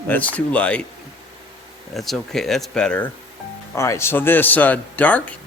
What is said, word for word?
That's too light. That's okay. That's better. All right, so this uh, dark